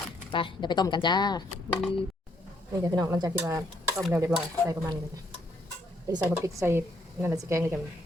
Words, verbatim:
ไปเดี๋ยวไปต้มกันจ้านี่เดี๋ยวพี่น้องหลังจากที่ว่าต้มแล้วเรียบร้อยใส่ประมาณนี้เลยจ้ะไปใส่มะพริกใส่นั่นแหละสิแกงเลยจ้ะ